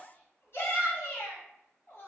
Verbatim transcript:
Get out here!